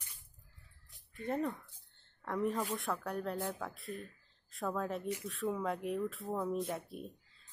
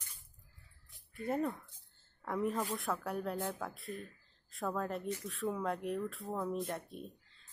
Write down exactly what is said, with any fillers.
কি জানো, আমি হব সকালবেলার পাখি, সবার আগে কুসুম বাগে উঠবো আমি ডাকি।